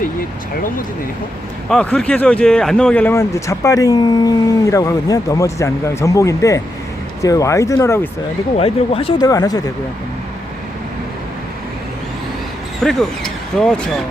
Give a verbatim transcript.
이게 잘 넘어지네요. 아, 그렇게 해서 이제 안 넘어가게 하려면 이제 잡바링이라고 하거든요. 넘어지지 않는 거 전복인데 이제 와이드너라고 있어요. 근데 그 와이드너라고 하셔도 되고 안 하셔도 되고요. 브레이크. 그렇죠.